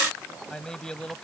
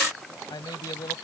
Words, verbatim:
I may be a little